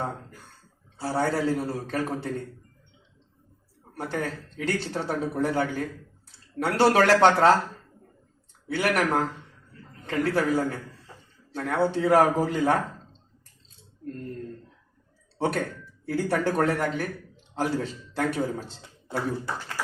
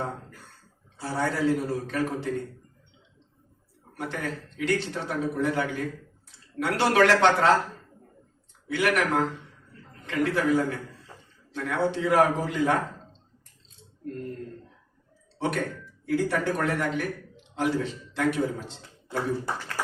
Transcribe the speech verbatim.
ಆ ರಾಯರಲ್ಲಿ ನಾನು ಕೇಳ್ಕೊತೀನಿ. ಮತ್ತು ಇಡೀ ಚಿತ್ರತಂಡಕ್ಕೆ ಒಳ್ಳೇದಾಗಲಿ. ನಂದೊಂದು ಒಳ್ಳೆ ಪಾತ್ರ ವಿಲ್ಲನ್ನಮ್ಮ, ಖಂಡಿತ ವಿಲ್ಲನ್ನೇ. ನಾನು ಯಾವತ್ತೂ ಹೀರೋ ಆಗೋಗಲಿಲ್ಲ. ಓಕೆ, ಇಡೀ ತಂಡಕ್ಕೆ ಒಳ್ಳೇದಾಗಲಿ. All the best. Thank you very much. Love you.